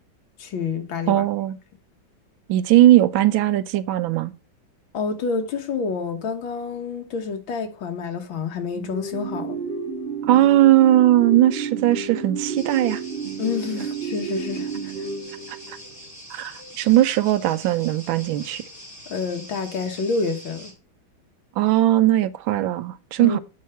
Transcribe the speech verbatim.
去巴黎玩。哦，已经有搬家的计划了吗？哦，对，就是我刚刚就是贷款买了房，还没装修好。啊，那实在是很期待呀。嗯，是是是。什么时候打算能搬进去？呃，大概是六月份。哦，那也快了，正嗯，好。